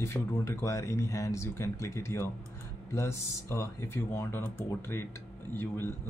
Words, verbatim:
If you don't require any hands, you can click it here. Plus uh, if you want on a portrait, you will